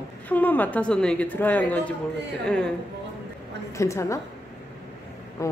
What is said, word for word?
향만 맡아서는 이게 드라이한 건지 모르겠어요. 예. 괜찮아?